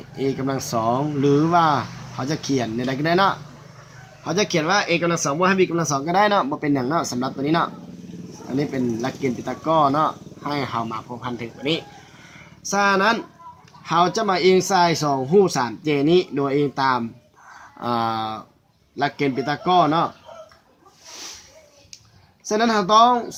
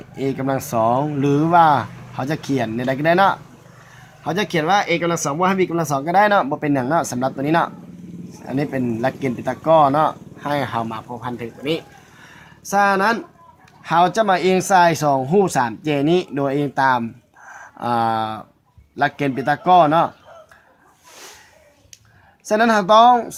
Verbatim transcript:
a กำลังสองหรือว่าเขาจะเขียนในใดก็ได้เนาะเขาจะเขียนว่า a กำลังสองบวก b กำลังสองก็ได้เนาะบ่เป็นอย่างเนาะสำหรับตัวนี้เนาะอันนี้เป็นหลักเกณฑ์พีทาโกรัสเนาะให้เฮามาพบพันถึงตัวนี้ฉะนั้นเฮาจะมาเอียงซ้ายสองหู้สาม เจ นี้โดยเอียงตามหลักเกณฑ์พีทาโกรัสเนาะฉะนั้นเราต้อง